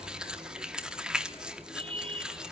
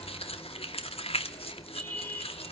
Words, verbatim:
(no speech)